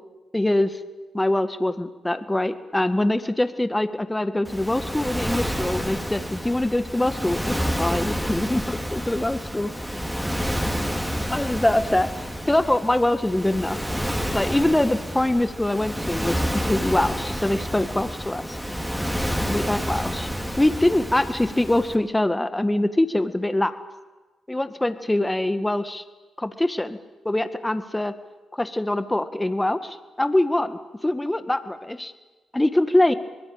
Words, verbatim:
because my Welsh wasn't that great. And when they suggested I, I could either go to the Welsh school or the English school, they suggested, do you want to go to the Welsh school? I didn't want to go to the Welsh school. I was that upset. Because I thought my Welsh isn't good enough. Like, even though the primary school I went to was completely Welsh, so they spoke Welsh to us. We learnt Welsh. We didn't actually speak Welsh to each other. I mean, the teacher was a bit lax. We once went to a Welsh competition where we had to answer questions on a book in Welsh, and we won. So we weren't that rubbish. And he complained